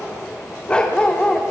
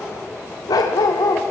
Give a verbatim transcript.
(no speech)